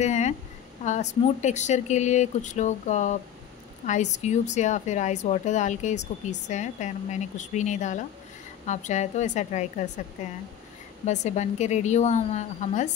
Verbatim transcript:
हैं। Smooth texture के लिए कुछ लोग आइस क्यूब्स या फिर आइस वाटर डाल के इसको पीसते हैं, मैंने कुछ भी नहीं डाला। आप चाहे तो ऐसा ट्राई कर सकते हैं। बस ये बन के रेडी हुआ हमस।